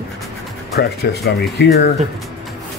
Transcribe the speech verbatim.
Crash test dummy here.